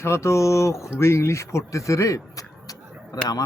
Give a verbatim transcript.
ছাড়া তো খুবই ইংলিশ পড়তেছে রে। আরে আমার